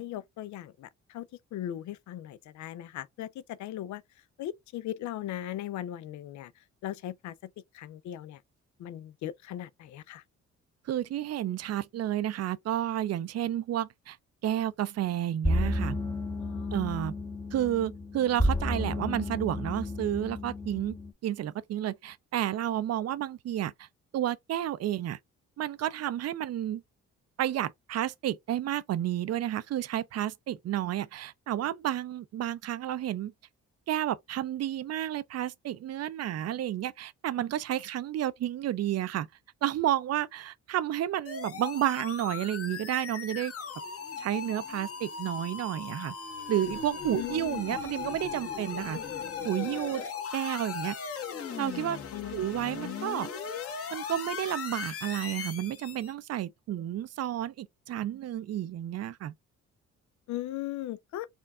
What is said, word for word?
ให้ยกตัวอย่างแบบเท่าที่คุณรู้ให้ฟังหน่อยจะได้ไหมคะเพื่อที่จะได้รู้ว่าเฮ้ยชีวิตเรานะในวันๆหนึ่งเนี่ยเราใช้พลาสติกครั้งเดียวเนี่ยมันเยอะขนาดไหนอะค่ะคือที่เห็นชัดเลยนะคะก็อย่างเช่นพวกแก้วกาแฟอย่างเงี้ยค่ะอ๋เอ่ออคือคือเราเข้าใจแหละว่ามันสะดวกเนาะซื้อแล้วก็ทิ้งกินเสร็จแล้วก็ทิ้งเลยแต่เราอะมองว่าบางทีอะตัวแก้วเองอะมันก็ทำให้มันประหยัดพลาสติกได้มากกว่านี้ด้วยนะคะคือใช้พลาสติกน้อยอะแต่ว่าบางบางครั้งเราเห็นแก้วแบบทำดีมากเลยพลาสติกเนื้อหนาอะไรอย่างเงี้ยแต่มันก็ใช้ครั้งเดียวทิ้งอยู่ดีอะค่ะ เรามองว่าทำให้มันแบบบางๆหน่อยอะไรอย่างงี้ก็ได้เนาะมันจะได้แบบใช้เนื้อพลาสติกน้อยหน่อยอะค่ะหรือไอ้พวกหูอืหิ้วอย่างเงี้ยบางทีมันก็ไม่ได้จำเป็นน่ะค่ะหูหิ้วแก้วอย่างเงี้ยเราคิดว่าถือไว้มันก็มันก็ไม่ได้ลำบากอะไรอะค่ะมันไม่จำเป็นต้องใส่ถุงซ้อนอีกชั้นหนึ่งอีกอย่างเงี้ยค่ะ อืมก็